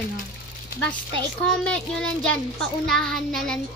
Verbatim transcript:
Basta i-comment nyo lang dyan, paunahan na lang